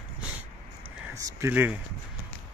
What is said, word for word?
Спилили.